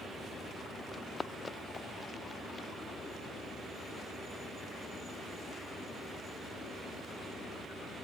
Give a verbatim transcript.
(no speech)